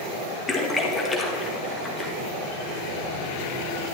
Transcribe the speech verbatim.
(no speech)